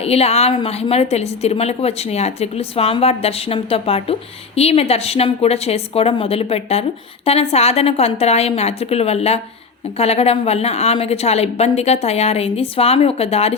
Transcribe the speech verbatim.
ఇలా ఆమె మహిమలు తెలిసి తిరుమలకు వచ్చిన యాత్రికులు స్వామివారి దర్శనంతో పాటు ఈమె దర్శనం కూడా చేసుకోవడం మొదలుపెట్టారు. తన సాధనకు అంతరాయం యాత్రికుల వల్ల కలగడం వలన ఆమెకు చాలా ఇబ్బందిగా తయారైంది. స్వామి ఒక దారి